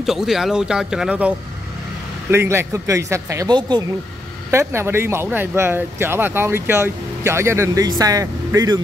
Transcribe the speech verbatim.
Chủ thì alo cho Trần Anh Ô Tô. Liên lạc cực kỳ sạch sẽ vô cùng luôn. Tết nào mà đi mẫu này về chở bà con đi chơi, chở gia đình đi xa, đi đường